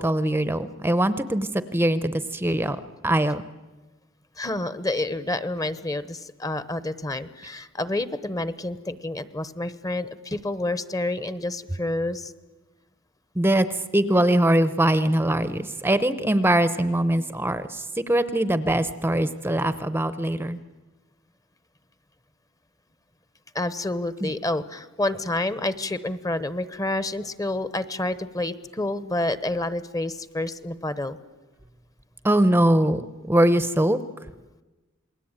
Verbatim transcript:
total weirdo. I wanted to disappear into the cereal aisle. Huh, that, that reminds me of this uh, other time. I waved at the mannequin thinking it was my friend. People were staring and just froze. That's equally horrifying and hilarious. I think embarrassing moments are secretly the best stories to laugh about later. Absolutely. Oh, one time I tripped in front of my crush in school. I tried to play it cool, but I landed face first in a puddle. Oh no, were you soaked?